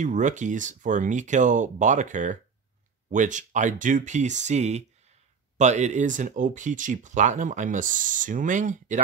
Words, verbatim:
rookies for Mikhail Boddicker, which I do P C, but it is an O P G Platinum, I'm assuming. It